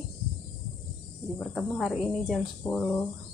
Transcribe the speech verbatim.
Jadi bertemu hari ini jam sepuluh.